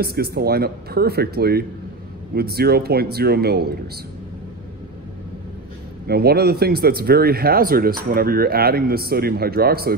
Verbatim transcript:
viscous to line up perfectly with zero point zero milliliters. Now, one of the things that's very hazardous whenever you're adding this sodium hydroxide